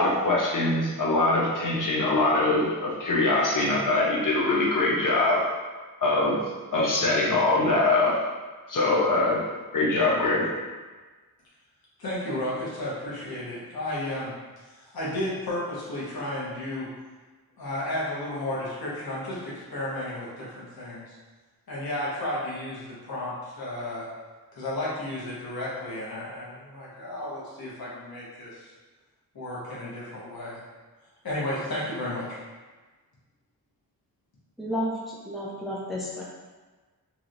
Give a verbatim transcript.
of questions, a lot of attention, a lot of, of curiosity, and I thought you did a really great job of of setting all of that up. So uh, great job, Brandon. Thank you, Ruckus. I appreciate it. I um, I did purposely try and do uh, add a little more description. I'm just experimenting with different things, and yeah, I tried to use the prompts because uh, I like to use it directly, and, I, and I'm like, oh, let's see if I can make this work in a different way. Anyways, thank you very much. Loved, loved, loved this one.